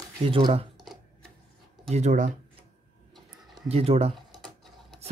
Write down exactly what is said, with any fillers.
ये जोड़ा, ये जोड़ा, ये जोड़ा,